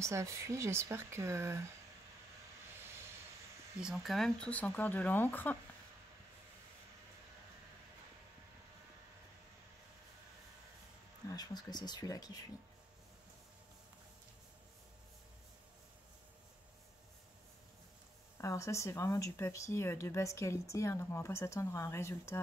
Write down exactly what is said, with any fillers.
Ça fuit, j'espère que ils ont quand même tous encore de l'encre. Ah, je pense que c'est celui-là qui fuit. Alors ça c'est vraiment du papier de basse qualité, hein, donc on va pas s'attendre à un résultat